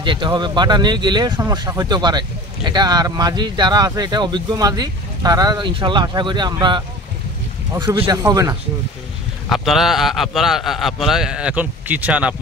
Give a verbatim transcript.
যেতে হবে, বাটা নিয়ে গেলে সমস্যা হতে পারে এটা। আর মাঝি যারা আছে এটা অভিজ্ঞ মাঝি, তারা ইনশাল্লাহ আশা করি আমরা অসুবিধা হবে না। আপনারা আপনারা আপনারা এখন কি চান?